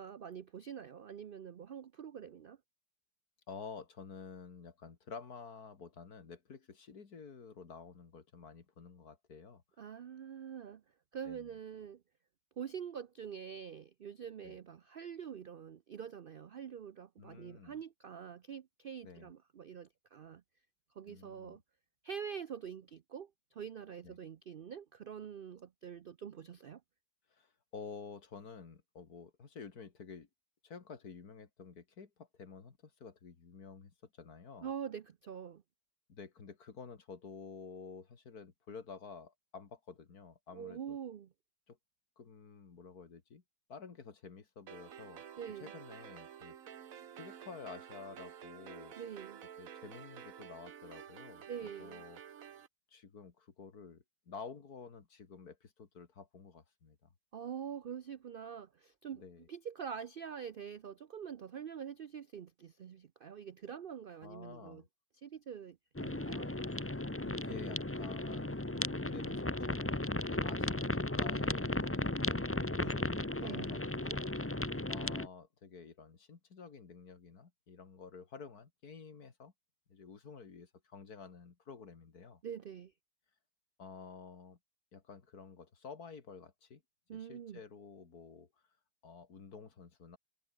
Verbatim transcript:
많이 보시나요? 아니면은 뭐 한국 프로그램이나? 어 저는 약간 드라마보다는 넷플릭스 시리즈로 나오는 걸 좀 많이 보는 것 같아요. 아. 네네. 그러면은 보신 것 중에 요즘에 네. 막 한류 이런 이러잖아요. 한류라고 많이 음. 하니까 K 네. K-드라마 뭐 이러니까. 음. 거기서 해외에서도 인기 있고 저희 네. 나라에서도 인기 있는 그런 것들도 좀 보셨어요? 어 저는 어 뭐 사실 요즘에 되게 최근까지 되게 유명했던 게 케이팝 데몬 헌터스가 되게 유명했었잖아요. 아 네 그쵸. 네 근데 그거는 저도 사실은 보려다가 안 봤거든요. 아무래도 오. 쪼끔 뭐라고 해야 되지? 다른 게 더 재밌어 보여서 그 네. 최근에 그 피지컬 아시아라고 네. 되게 재밌는 게 또 나왔더라고요. 네. 그래서 지금 그거를 나온 거는 지금 에피소드를 다 본 것 같습니다. 아 그러시구나. 좀 네. 피지컬 아시아에 대해서 쪼끔만 더 설명을 해 주실 수 있 있으실까요? 이게 드라마인가요? 아니면은 뭐 아. 시리즈인가요? 이게 약간 이름이 좀 아시안 국가의 를 나와 네. 가지고 어 되게 이런 신체적인 능력이나 이런 거를 활용한 게임에서 이제 우승을 위해서 경쟁하는 프로그램인데요. 네네. 어 약간 그런 거죠. 서바이벌 같이 이제 음. 실제로 뭐 어 운동선수나